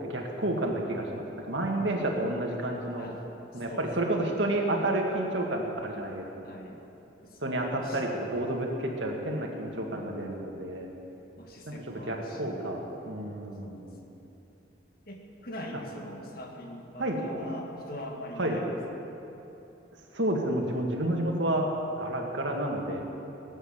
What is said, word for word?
逆効果な気がします。満員電車と同じ感じの、やっぱりそれこそ人に当たる緊張感があるじゃないですか。人に当たったりとかボードぶつけちゃう変な緊張感が出るので、なんかちょっと逆効果。え、普段いつもサーフィンは人はありますか？そうですね、もう自分の地元はガラガラなので、